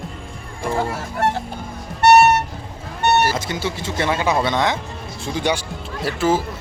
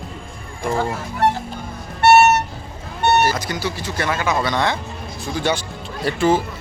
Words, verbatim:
তো আজ কিন্তু কিছু কেনাকাটা হবে না, হ্যাঁ, শুধু জাস্ট একটু